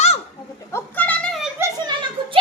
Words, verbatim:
ఒక్కడనే హెల్ప్ చేసినా నాకు